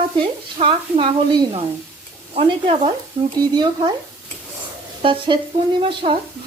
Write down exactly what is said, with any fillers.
সাথে শাক না হলেই নয়, অনেকে আবার রুটি দিয়েও খায়। তা শ্বেত পূর্ণিমা শাক